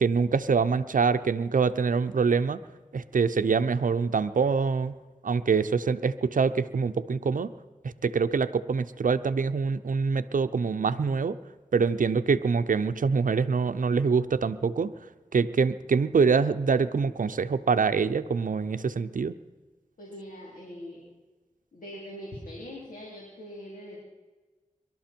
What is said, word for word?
que nunca se va a manchar, que nunca va a tener un problema, este, sería mejor un tampón, aunque eso es- he escuchado que es como un poco incómodo. Este, creo que la copa menstrual también es un, un método como más nuevo, pero entiendo que como que a muchas mujeres no, no les gusta tampoco. ¿Qué, qué, qué me podrías dar como consejo para ella, como en ese sentido? Pues mira, eh, desde mi experiencia, yo te he de